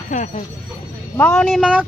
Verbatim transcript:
Mao ni mga